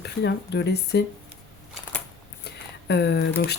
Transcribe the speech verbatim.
pris hein, de laisser. Euh, donc je